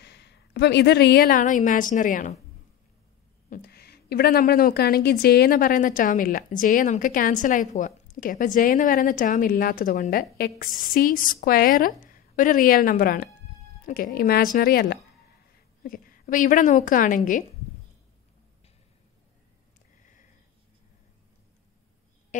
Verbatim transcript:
അപ്പം ഇത് റിയൽ ആണോ ഇമാജിനറി ആണോ? ഇവിടെ നമ്മൾ നോക്കുകയാണെങ്കിൽ ജെ എന്ന് പറയുന്ന ടേം ഇല്ല, ജെ നമുക്ക് ക്യാൻസൽ ആയി പോവാം. ഓക്കെ, അപ്പോൾ ജെ എന്ന് പറയുന്ന ടേം ഇല്ലാത്തത് കൊണ്ട് എക്സ് സി സ്ക്വയർ ഒരു റിയൽ നമ്പറാണ്. ഓക്കെ, ഇമാജിനറി അല്ല. ഓക്കെ, അപ്പോൾ ഇവിടെ നോക്കുകയാണെങ്കിൽ